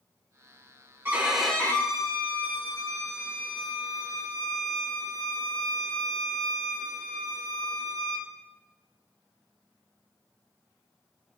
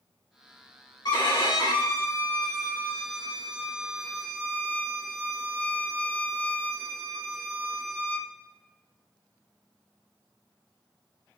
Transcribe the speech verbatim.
(no speech)